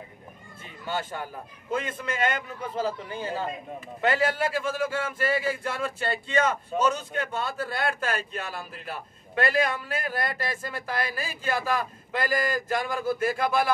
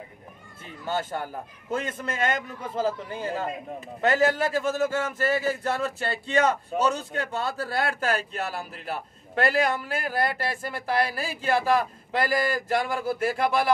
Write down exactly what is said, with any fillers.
जी माशाल्लाह, कोई इसमें ऐब नुक्स वाला तो नहीं है ना? पहले अल्लाह के फजल करम से एक एक जानवर चेक किया और उसके बाद रेट तय किया। अल्हम्दुलिल्लाह, पहले हमने रेट ऐसे में तय नहीं किया था, पहले जानवर को देखा, बाला